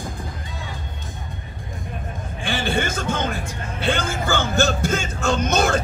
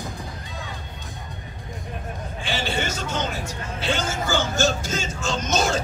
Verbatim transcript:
And his opponent, hailing from the pit of Mordecai.